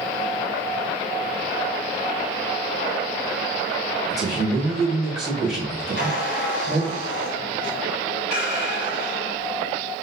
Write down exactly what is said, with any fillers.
It's a humiliating exhibition of the